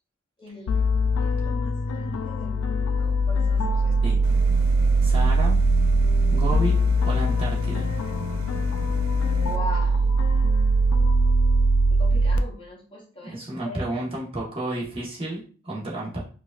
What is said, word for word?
El templo más grande del mundo. ¿Cuál es la opción? Sí. Sahara, Gobi o la Antártida. Wow. Qué complicado me lo has puesto, ¿eh? Es una pregunta un poco difícil con trampa.